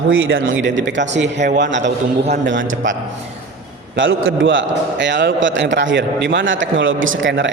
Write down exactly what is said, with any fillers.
dan mengidentifikasi hewan atau tumbuhan dengan cepat. Lalu kedua, eh, lalu yang terakhir, di mana teknologi scanner